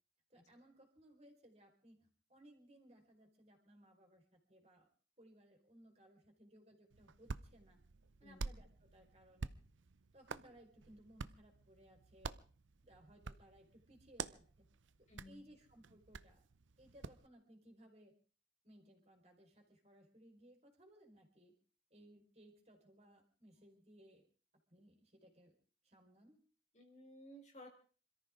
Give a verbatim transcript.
তো জি। এমন কখনো হয়েছে যে আপনি অনেকদিন দেখা যাচ্ছে যে আপনার মা-বাবার সাথে বা পরিবারের অন্য কারো সাথে যোগাযোগটা হচ্ছে না। মানে হুম। আমরা ব্যস্ততার কারণে। তখন তারা একটু কিন্তু মন খারাপ করে আছে। যা হয়তো তারা একটু পিছিয়ে যাচ্ছে। তো হু, এই হু। যে সম্পর্কটা, এইটা তখন আপনি কিভাবে মেইনটেইন করেন? তাদের সাথে সরাসরি গিয়ে কথা বলেন নাকি এই টেক্সট অথবা মেসেজ দিয়ে আপনি সেটাকে সামলান? উম স